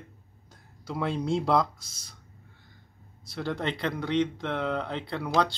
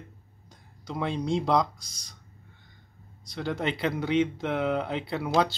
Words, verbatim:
to my Mi Box so that I can read, uh, I can watch